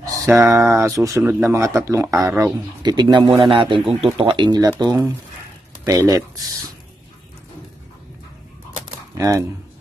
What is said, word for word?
sa susunod na mga tatlong araw. Titignan muna natin kung tutukain nila tong pellets. Yan.